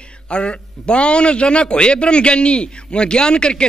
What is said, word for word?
और बावन जनक हुए ब्रह्म ज्ञानी, वह ज्ञान करके